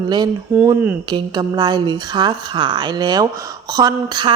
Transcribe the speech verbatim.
เล่นหุ้นเก็งกำไรหรือค้าขายแล้วค่อนข้าง